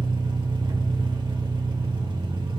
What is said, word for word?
(no speech)